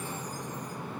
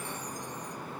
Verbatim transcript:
(no speech)